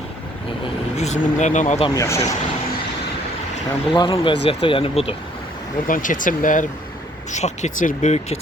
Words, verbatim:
yüz minlərlə adam yaşayır. Yəni bunların vəziyyəti yəni budur. Buradan keçirlər, uşaq keçir, böyük keçir.